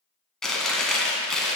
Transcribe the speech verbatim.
(no speech)